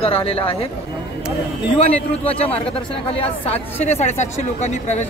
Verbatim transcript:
राहिलेला आहे। युवा नेतृत्वाच्या मार्गदर्शनाखाली आज सातशे ते साडेसातशे लोकांनी प्रवेश